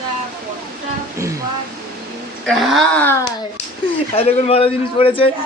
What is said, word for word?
দেখুন ভালো জিনিস পড়েছে।